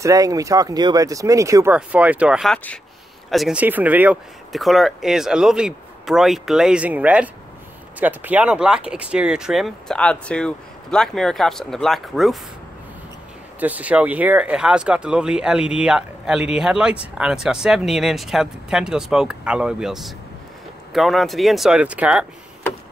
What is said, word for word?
Today I'm going to be talking to you about this Mini Cooper five door hatch. As you can see from the video, the colour is a lovely bright blazing red. It's got the piano black exterior trim to add to the black mirror caps and the black roof. Just to show you here, it has got the lovely L E D L E D headlights, and it's got seventeen inch tentacle spoke alloy wheels. Going on to the inside of the car,